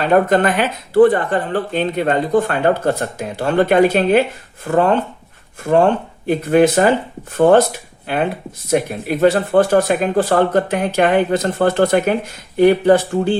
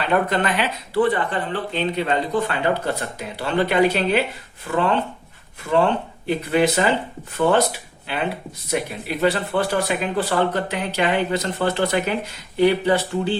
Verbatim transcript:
Find out करना है तो जाकर हम लोग एन के वैल्यू को फाइंड आउट कर सकते हैं। तो हम लोग क्या लिखेंगे, from from equation first and second. Equation first और सेकेंड को सॉल्व करते हैं। क्या है इक्वेशन फर्स्ट और सेकेंड, ए प्लस टू डी